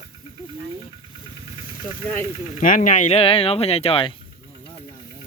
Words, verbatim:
จบใหญ่งานใหญ่เลยเนาะพ่อใหญ่จอย